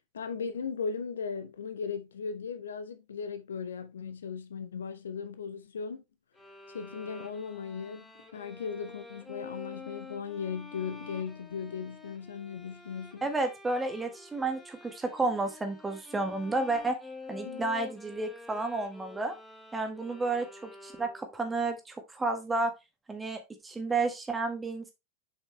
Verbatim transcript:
Ben benim rolüm de bunu gerektiriyor diye birazcık bilerek böyle yapmaya çalıştım. Hani başladığım pozisyon çekingen olmamayı, herkesle konuşmayı, anlaşmayı falan gerektiriyor, gerektiriyor diye düşünüyorum. Sen ne düşünüyorsun? Evet, böyle iletişim bence çok yüksek olmalı senin pozisyonunda ve hani ikna edicilik falan olmalı. Yani bunu böyle çok içine kapanık, çok fazla hani içinde yaşayan bir